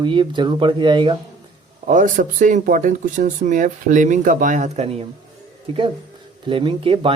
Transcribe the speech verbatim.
तो ये जरूर पढ़ के जाएगा। और सबसे इम्पोर्टेंट क्वेश्चन में है फ्लेमिंग का बाएं हाथ का नियम, ठीक है, फ्लेमिंग के बाएं